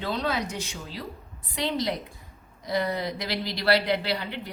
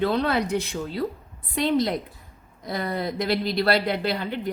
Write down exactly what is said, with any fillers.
Don't know, I'll just show you. Same like uh, when we divide that by one hundred,